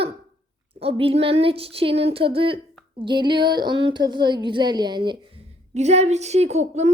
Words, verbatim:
o bilmem ne çiçeğinin tadı geliyor. Onun tadı da güzel yani. Güzel bir çiçeği koklamış.